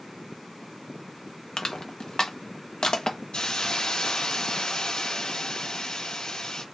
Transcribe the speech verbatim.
(no speech)